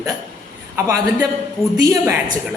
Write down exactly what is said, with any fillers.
അപ്പോൾ അതിൻ്റെ പുതിയ ബാച്ചുകൾ